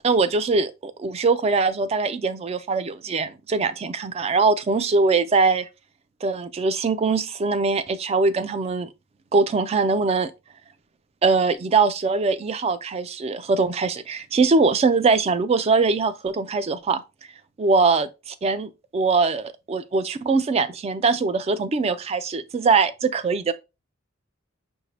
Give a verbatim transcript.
那我就是午休回来的时候，大概一点左右发的邮件，这两天看看。然后同时我也在等，就是新公司那边 H R 会跟他们沟通，看能不能呃移到十二月一号开始合同开始。其实我甚至在想，如果十二月一号合同开始的话，我前我我我去公司两天，但是我的合同并没有开始，这在这可以的。